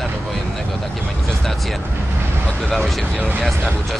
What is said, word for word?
stanu wojennego. Takie manifestacje odbywały się w wielu miastach.